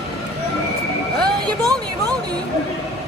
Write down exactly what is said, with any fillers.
Uh, je wil niet, je wil niet.